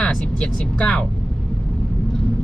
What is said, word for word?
สิบเจ็ด สิบเก้า